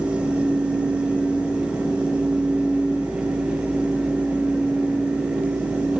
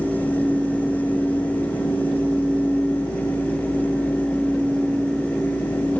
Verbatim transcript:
(no speech)